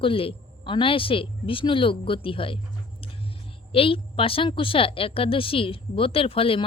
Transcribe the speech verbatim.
করলে অনায়াসে বিষ্ণুলোক গতি হয়। এই পাশাঙ্কুশা একাদশীর ব্রতের ফলে